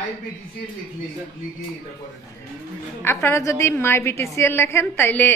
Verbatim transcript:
আপনারা যদি মাই বিটিসিএল লেখেন তাইলে